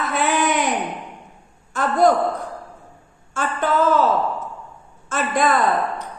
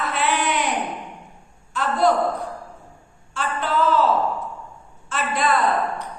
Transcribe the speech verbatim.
hen, a book, a top, a duck.